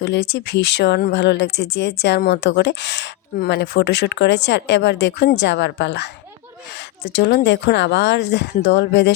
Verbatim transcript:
তুলেছি, ভীষণ ভালো লাগছে। যে যার মতো করে মানে ফটোশ্যুট করেছে। আর এবার দেখুন যাবার পালা। তো চলুন দেখুন আবার দল বেঁধে